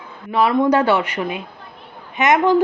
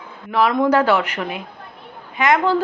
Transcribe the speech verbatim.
নর্মদা দর্শনে। হ্যাঁ বন্ধু